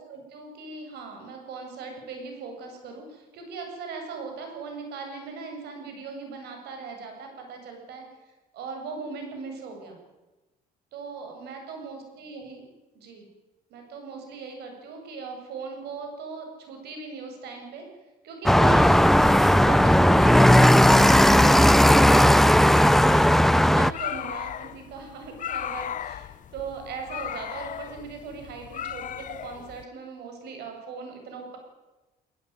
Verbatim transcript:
सोचती हूँ कि हाँ, मैं कॉन्सर्ट पे ही फ़ोकस करूँ, क्योंकि अक्सर ऐसा होता है फ़ोन निकालने में ना इंसान वीडियो ही बनाता रह जाता है, पता चलता है और वो मोमेंट मिस हो गया। तो मैं तो मोस्टली यही जी, मैं तो मोस्टली यही करती हूँ कि अ, फ़ोन को तो छूती भी नहीं उस टाइम पे, क्योंकि भी तो नहीं है किसी का सर्वर, तो ऐसा हो जाता है और ऊपर से मेरी थोड़ी हाइट भी छोटी है, तो कॉन्सर्ट्स में मैं मोस्टली अ, फ़ोन इतना ऊपर